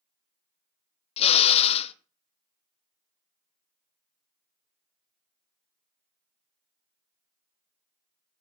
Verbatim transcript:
(no speech)